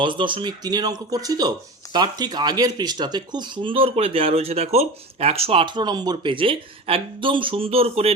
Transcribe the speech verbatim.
দশ দশমিক তিনের অঙ্ক করছি তো তার ঠিক আগের পৃষ্ঠাতে খুব সুন্দর করে দেওয়া রয়েছে। দেখো একশো আঠারো নম্বর পেজে একদম সুন্দর করে